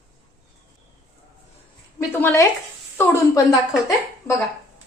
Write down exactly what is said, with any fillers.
मी तुम्हाला एक तोडून पण दाखवते बघा.